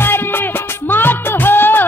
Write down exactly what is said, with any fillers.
पर मौत हो